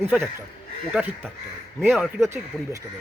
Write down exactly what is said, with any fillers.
Infrastructure ওটা ঠিক থাকতে হবে। মেন অর্কিড হচ্ছে পরিবেশটা।